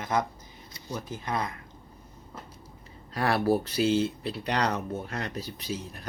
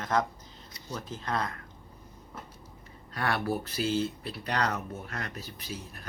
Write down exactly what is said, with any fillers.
นะครับงวดที่ห้าห้าบวกสี่เป็นเก้าบวกห้าเป็นสิบสี่นะครับ